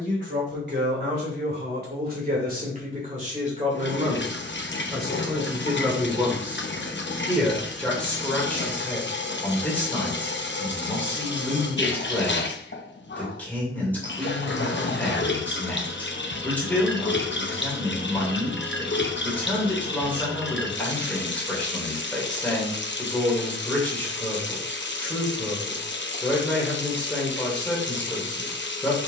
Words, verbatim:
You drop a girl out of your heart altogether simply because she has got no money? I suppose you did love me once. Here, Jack scratched his head. On this night, in mossy moonlit glare, the King and Queen of the Fairies met. Rouletabille was examining minutely, returned it to Lansana with a bantering expression on his face, saying, "The ball is British purple, true purple, though it may have been stained by circumstances. But